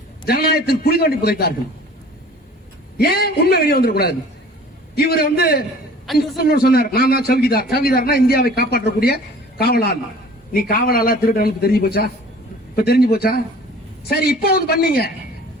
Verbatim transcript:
ஜனநாயகத்தில் குழி தோண்டி புதைத்தார்கள். ஏன் உண்மை வெளியே வந்துடக்கூடாது? இவர் வந்து அஞ்சு வருஷம் சொன்னார், நான் தான் சௌகிதார். சௌகிதார்னா இந்தியாவை காப்பாற்றக்கூடிய காவலாளி. நீ காவலாளா திருடனுக்கு தெரிஞ்சு போச்சா? இப்ப தெரிஞ்சு போச்சா? சரி, இப்ப வந்து பண்ணீங்க.